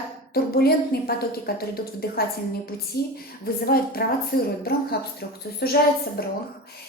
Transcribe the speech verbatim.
Турбулентные потоки, которые идут в дыхательные пути, вызывают, провоцируют бронхообструкцию, сужается бронх,